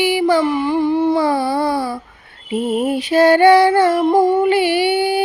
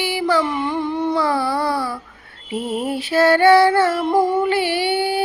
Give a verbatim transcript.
మమ్మ నీ శరణములే.